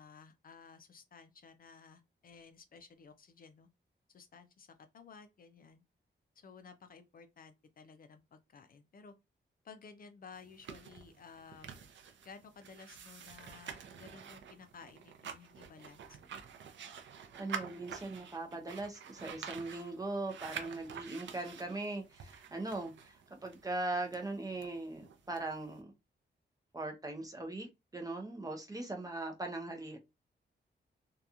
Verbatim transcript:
ah, sustansya na and especially oxygen 'no, sustansya sa katawan ganyan. So, napakaimportante talaga ng pagkain. Pero 'pag ganyan ba usually, um, gaano kadalas mo na gano'n yung kinakain ninyo, hindi balanse? Ano yun, minsan nakakadalas sa isang linggo parang nag-iingkan kami. Ano, kapagka gano'n, eh, parang four times a week, gano'n. Mostly sa mga pananghali